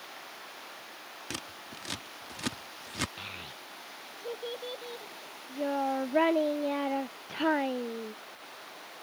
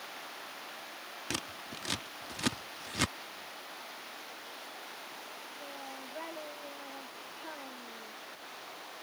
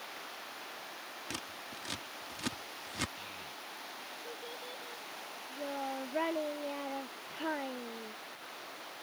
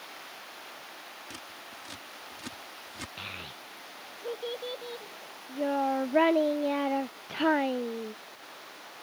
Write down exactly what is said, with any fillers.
You're running out of time.